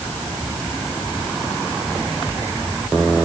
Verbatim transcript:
(no speech)